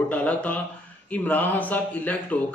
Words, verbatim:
डाला था, इमरान खान साहब इलेक्ट हो